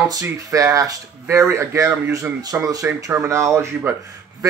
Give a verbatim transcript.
bouncy, fast, very, again, I'm using some of the same terminology, but